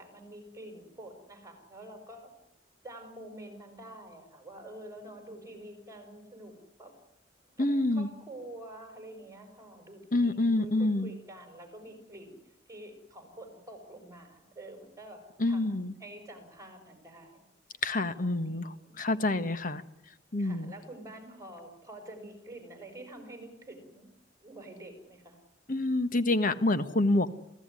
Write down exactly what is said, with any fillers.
มันมีกลิ่นฝนนะคะแล้วเราก็จำโมเมนต์นั้นได้อะค่ะว่าเออเรานอนดูทีวีกันสนุกแบบกับครอบครัวอะไรอย่างเงี้ยค่ะดูทีวีคุยคุยกันแล้วก็มีกลิ่นที่ของฝนตกลงมาเออมันก็ทำให้จำภาพนั้นได้ค่ะอืมเข้าใจเลยค่ะค่ะแล้วคุณบ้านพอพอจะมีกลิ่นอะไรที่ทำให้นึกถึงวัยเด็กไหมคะอืมจริงๆอ่ะเหมือนคุณหมวก